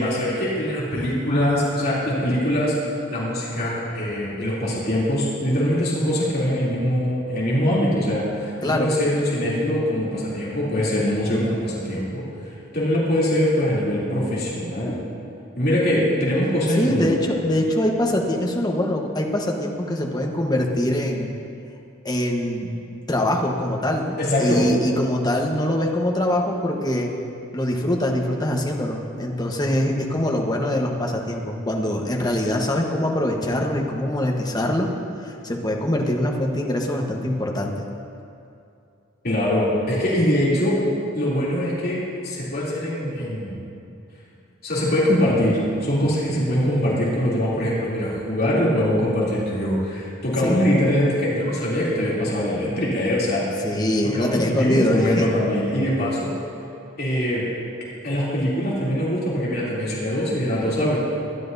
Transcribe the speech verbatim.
básicamente películas, o sea, las películas, la música eh, y los pasatiempos, literalmente son cosas que van en el mismo, en el mismo ámbito. O sea, puede Claro, ser un cinéfilo como pasatiempo, puede ser músico como pasatiempo, también lo puede ser pues, a nivel profesional. Y mira que tenemos cosas en sí, de común. hecho, de hecho hay pasatiempos, eso es lo bueno, hay pasatiempos que se pueden convertir en, en trabajo como tal. Exacto. Y, y como tal no lo ves como trabajo porque lo disfrutas, disfrutas haciéndolo. Entonces es, es como lo bueno de los pasatiempos. Cuando en realidad sabes cómo aprovecharlo y cómo monetizarlo, se puede convertir en una fuente de ingreso bastante importante. Claro, es que y de hecho lo bueno es que se puede hacer en, en- o sea, se puede compartir, son cosas que se pueden compartir con los demás, por ejemplo, mira, jugar lo puedo compartir tú y yo, tocaba una Sí, guitarra eléctrica y yo no sabía que te había pasado la eléctrica, ¿eh? O sea, sí, lo tocaba tenía música y escondido. eso fue nuevo para mí, y de paso, eh, en las películas también me gusta porque mira, te mencioné dos y de las dos sabes,